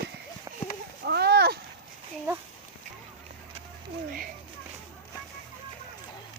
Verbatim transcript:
Oh, no.